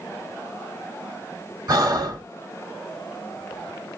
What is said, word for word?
(no speech)